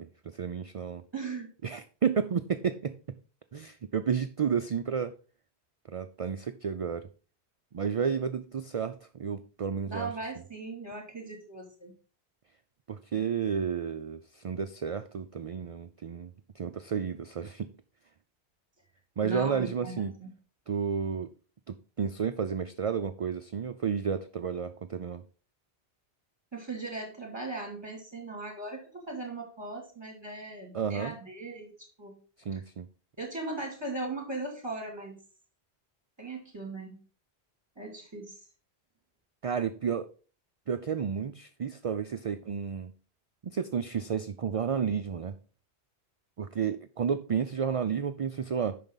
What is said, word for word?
Financeiramente não. Eu perdi tudo assim pra pra estar nisso aqui agora. Mas vai, vai dar tudo certo. Eu pelo menos Não, acho vai assim. sim, eu acredito em você. Porque se não der certo também não tem, tem outra saída, sabe? Mas Não, jornalismo vai dar assim, sim. tu, tu pensou em fazer mestrado, alguma coisa assim, ou foi direto trabalhar quando terminou? Eu fui direto trabalhar, não pensei não. Agora que eu tô fazendo uma pós, mas é Aham, E A D, e, tipo, sim, sim. eu tinha vontade de fazer alguma coisa fora, mas tem aquilo, né? É difícil. Cara, e pior, pior que é muito difícil, talvez, você sair com. Não sei se é tão difícil sair assim com jornalismo, né? Porque quando eu penso em jornalismo, eu penso em, sei lá.